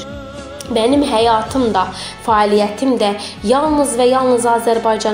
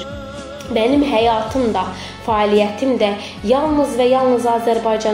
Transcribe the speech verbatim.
Benim həyatım da, fəaliyyətim də yalnız və yalnız Azərbaycan